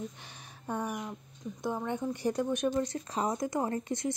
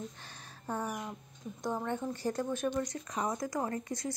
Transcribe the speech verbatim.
তো আমরা এখন খেতে বসে পড়েছি। খাওয়াতে তো অনেক কিছুই